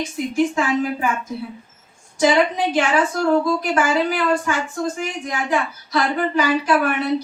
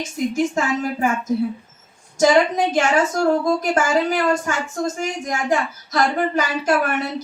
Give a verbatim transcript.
सिद्धि स्थान में प्राप्त है। चरक ने ग्यारह सौ रोगों के बारे में और सात सौ से ज्यादा हर्बल प्लांट का वर्णन